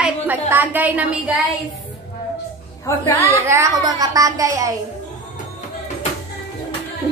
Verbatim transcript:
Ay, magtagay na mi guys. Hira ako ba katagay ay.